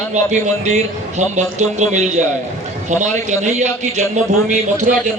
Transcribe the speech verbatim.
वापी मंदिर हम भक्तों को मिल जाए। हमारे कन्हैया की जन्मभूमि मथुरा जन्म